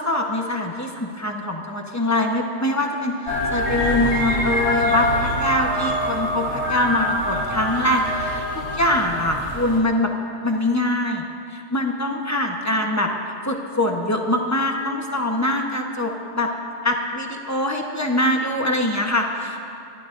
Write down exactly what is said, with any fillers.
สอบในสถานที่สำคัญของจังหวัดเชียงรายไม่ไม่ว่าจะเป็นสะดือเมืองเอยวัดพระแก้วที่ค้นพบพระแก้วมรกตครั้งแรกทุกอย่างอะคุณมันแบบมันไม่ง่ายมันต้องผ่านการแบบฝึกฝนเยอะมากๆต้องซ้อมหน้ากระจกแบบอัดวิดีโอให้เพื่อนมาดูอะไรอย่างเงี้ยค่ะ